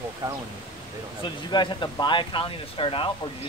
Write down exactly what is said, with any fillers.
Colony. They don't have so did you guys have to buy a colony to start out, or did you